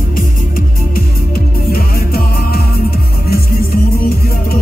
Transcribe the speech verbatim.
(no speech)